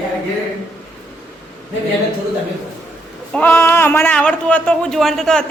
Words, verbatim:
મને આવડતું હતું હું જોવાનું તો